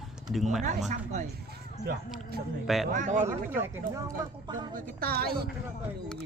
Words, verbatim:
ดึงแม่ออกมาแปด